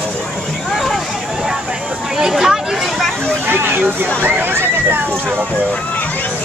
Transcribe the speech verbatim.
You can't use it back.